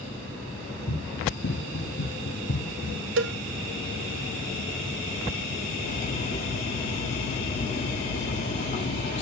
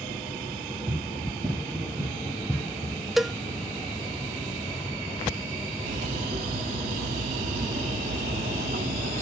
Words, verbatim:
(no speech)